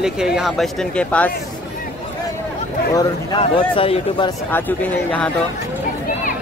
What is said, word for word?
लिखे यहाँ bus stand के पास और बहुत सारे यूट्यूबर्स आ चुके हैं यहाँ तो।